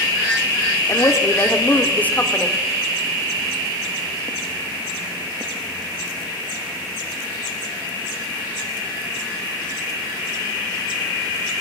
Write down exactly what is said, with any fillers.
And with me they have moved this company.